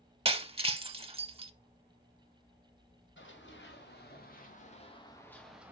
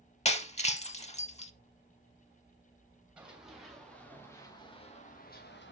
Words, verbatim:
(no speech)